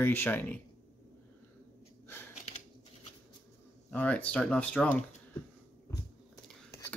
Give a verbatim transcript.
very shiny. All right, starting off strong.